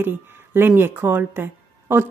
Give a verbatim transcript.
le mie colpe,